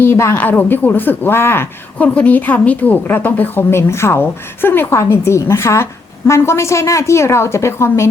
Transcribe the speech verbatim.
มีบางอารมณ์ที่คุณรู้สึกว่าคนคนนี้ทำไม่ถูกเราต้องไปคอมเมนต์เขาซึ่งในความเป็นจริงนะคะมันก็ไม่ใช่หน้าที่เราจะไปคอมเมนต์